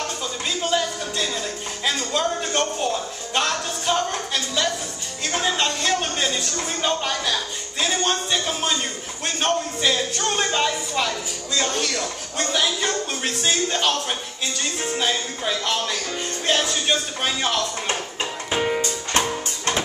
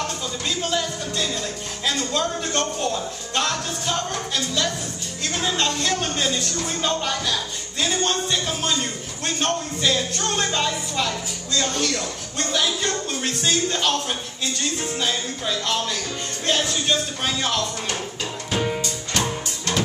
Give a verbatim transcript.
for to be blessed continually and the word to go forth. God just covers and blesses, even in the healing business, we know right now. Is anyone sick among you? We know he said, truly by his stripes we are healed. We thank you. We receive the offering. In Jesus' name we pray. Amen. We ask you just to bring your offering on.